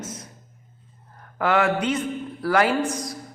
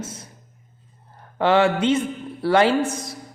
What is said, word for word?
Uh, these lines